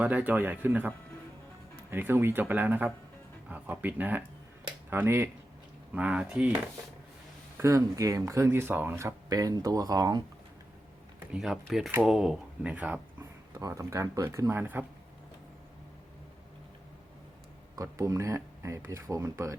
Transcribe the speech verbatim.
ว่าได้จอใหญ่ขึ้นนะครับอันนี้เครื่อง V จบไปแล้วนะครับขอปิดนะฮะคราวนี้มาที่เครื่องเกมเครื่องที่สองนะครับเป็นตัวของนี่ครับ พี เอส โฟร์ นะครับก็ทำการเปิดขึ้นมานะครับกดปุ่มนะฮะไอ้ พี เอส โฟร์ มันเปิด